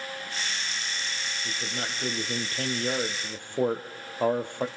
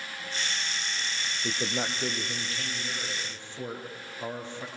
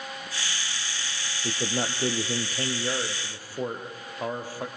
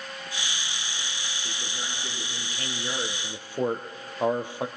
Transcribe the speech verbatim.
We could not dig within ten yards of the fort. Our